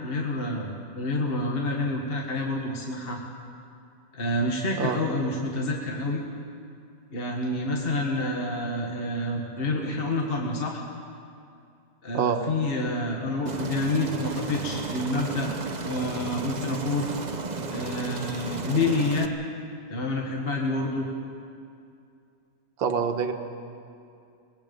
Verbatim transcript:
غير غير غير الأغاني اللي قلت لك عليها برضو بسمعها. آه مش فاكر اه. أوي أو مش متذكر أوي. يعني مثلا آه آه غير إحنا قلنا كارما صح؟ آه اه. في آه أنا ديناميت ما طفتش المبدأ. آه ألترا فور. آه ليليا. تمام أنا بحبها دي برضو. طبعا ودي